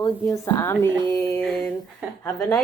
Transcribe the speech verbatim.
Nyo sa amin. Have a nice